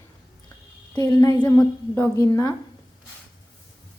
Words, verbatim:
तेल नाही जमत डॉगींना